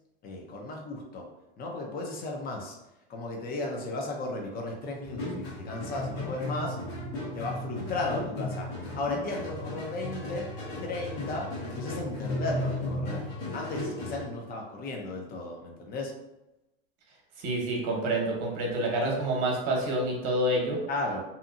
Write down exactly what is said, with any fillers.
eh, con más gusto, ¿no? Porque podés hacer más. Como que te digan, no sé, vas a correr y corres tres minutos y te cansás y no puedes más, te vas frustrado en tu casa. Ahora entiendo, como veinte, treinta, empiezas a entenderlo de correr. Antes quizás no estabas corriendo del todo, ¿me entendés? Sí, sí, comprendo, comprendo. La agarras como más pasión y todo ello. Claro.